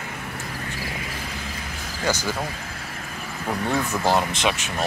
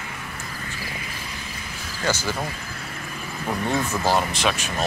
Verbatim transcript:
Yeah, so they don't remove the bottom section